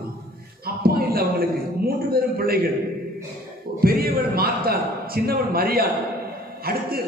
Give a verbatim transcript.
அப்பா இல்லை அவங்களுக்கு. மூன்று பேரும் பிள்ளைகள். பெரியவள் மார்த்தாள், சின்னவள் மரியாள், அடுத்து